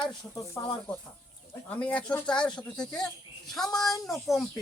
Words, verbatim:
চার শতক পাওয়ার কথা, আমি একশো চার শতক থেকে সামান্য কম